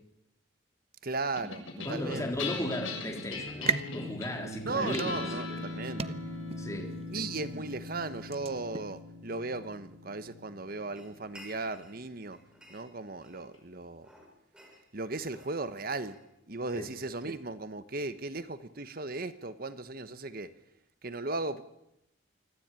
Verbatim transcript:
Claro. Bueno, o sea, no, no jugar PlayStation, no jugar así. No, no, no, totalmente. Sí. Y es muy lejano, yo lo veo con, a veces cuando veo a algún familiar, niño, ¿no? Como lo, lo, lo que es el juego real. Y vos decís eso mismo, como qué, qué lejos que estoy yo de esto, cuántos años hace que, que no lo hago.